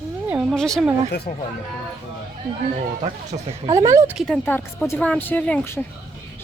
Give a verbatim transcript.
No nie wiem, może się mylę. Te są fajne. Mhm. O, tak? Czosnek. Ale malutki ten targ, spodziewałam się większy.